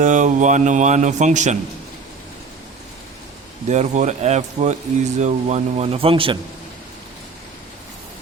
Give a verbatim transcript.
one one function. Therefore f is one one function.